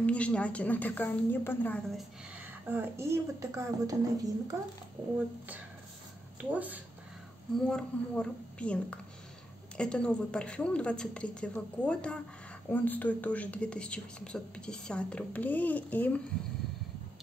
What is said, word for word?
нежнятина такая, мне понравилась. И вот такая вот новинка от Тос More More Pink. Это новый парфюм двадцать третьего года. Он стоит тоже две тысячи восемьсот пятьдесят рублей. И